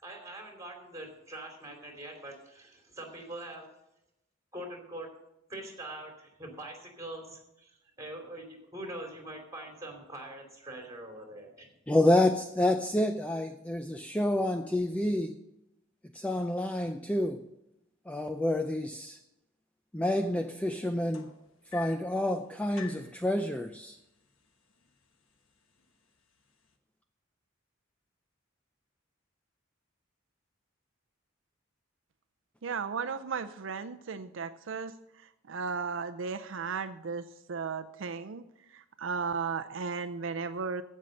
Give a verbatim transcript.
I, I haven't gotten the trash magnet yet, but some people have quote unquote fished out bicycles. Uh, who knows? You might find some pirate's treasure over there. Well, that's that's it. I there's a show on T V. It's online too, uh, where these magnet fishermen find all kinds of treasures. Yeah, one of my friends in Texas, uh, they had this uh, thing, uh, and whenever